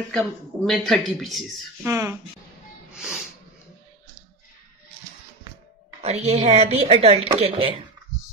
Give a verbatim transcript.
में thirty pieces. और ये है भी अडल्ट के लिए।